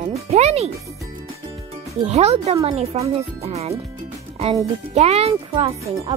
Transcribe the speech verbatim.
ten pennies. He held the money from his hand and began crossing a